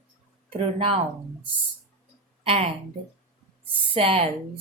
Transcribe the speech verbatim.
pronouns, and cells.